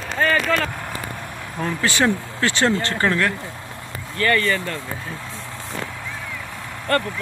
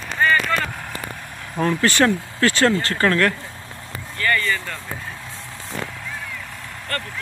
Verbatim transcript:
ਹੁਣ ਪਿੱਛੇ ਪਿੱਛੇ ਨੂੰ ਛਿੱਕਣਗੇ ਇਹ ਇਹ